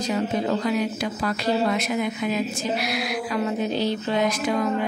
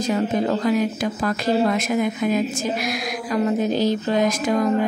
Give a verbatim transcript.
Example ওখানে একটা পাখির বাসা দেখা যাচ্ছে। আমাদের এই প্রয়াসটাও আমরা